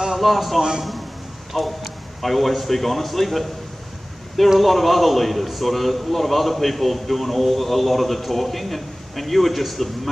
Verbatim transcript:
Uh, last time, I'll, I always speak honestly, but there are a lot of other leaders, sort of a lot of other people doing all a lot of the talking, and, and you were just the